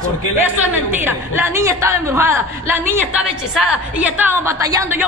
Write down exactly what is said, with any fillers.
¿Por qué? Eso es mentira. La niña estaba embrujada, la niña estaba hechizada y estábamos batallando yo